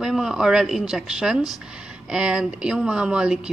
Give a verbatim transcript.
yung mga oral injections and yung mga molecules.